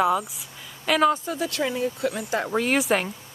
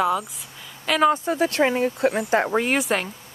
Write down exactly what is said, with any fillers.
dogs, and also the training equipment that we're using.